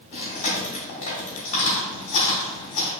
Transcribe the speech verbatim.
(no speech)